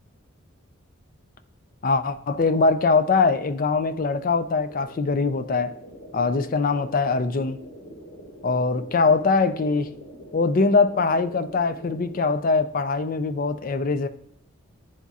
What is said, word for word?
हाँ, तो एक बार क्या होता है, एक गांव में एक लड़का होता है, काफी गरीब होता है, अ, जिसका नाम होता है अर्जुन। और क्या होता है कि वो दिन रात पढ़ाई करता है, फिर भी क्या होता है, पढ़ाई में भी बहुत एवरेज है।